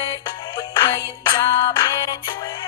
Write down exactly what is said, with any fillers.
But where your job at?